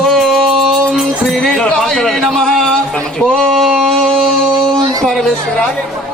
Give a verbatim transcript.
ఓం శ్రీ నేత్రాయ నమః. ఓం పరమేశ్వరాయ